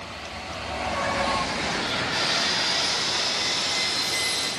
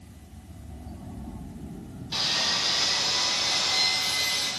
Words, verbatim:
(no speech)